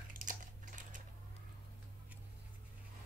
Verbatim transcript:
(no speech)